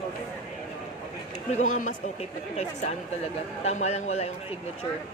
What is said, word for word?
Hindi ko nga mas okay pa kaysa sa ano talaga. Tama lang wala yung signature.